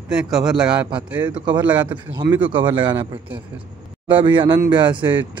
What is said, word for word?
हैं कवर लगा पाते हैं तो कवर लगाते, फिर हम ही को कवर लगाना पड़ता है। फिर अभी आनंद विहार से